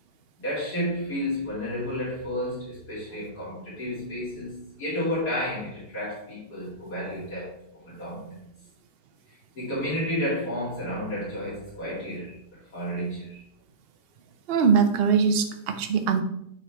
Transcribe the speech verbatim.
That shift feels vulnerable at first, especially in competitive spaces, yet over time it attracts people who value depth over dominance. The community that forms around that choice is quieter but far richer. Hmm, that courage is actually